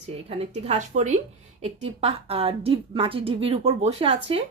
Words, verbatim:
এখানে একটি ঘাস ফড়িং একটি মাটির ঢিবির উপর বসে আছে।